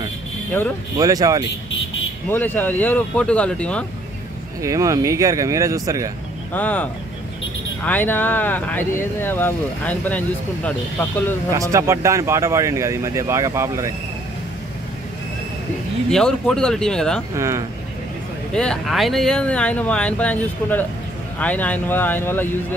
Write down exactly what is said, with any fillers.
ఎవరు? బోలే షావాలి. బోలే షావాలి ఎవరు? పోర్టుగాల్ టీమా? ఏమో మీకేరుగా, మీరే చూస్తారుగా. ఆయన ఆయన ఏదో బాబు, ఆయన పని ఆయన చూసుకుంటున్నాడు. పక్కలు కష్టపడ్డా అని పాట పాడండి కదా ఈ మధ్య, బాగా పాపులర్ అయ్యి. ఎవరు? పోర్టుగాల్ టీమే కదా. ఏ ఆయన ఏ ఆయన ఆయన పని ఆయన చూసుకుంటాడు. ఆయన ఆయన ఆయన వల్ల యూజ్